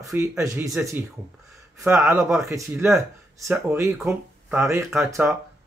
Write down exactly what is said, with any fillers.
في أجهزتكم. فعلى بركة الله سأريكم طريقة